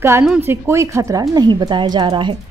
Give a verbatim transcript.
कानून से कोई खतरा नहीं बताया जा रहा है।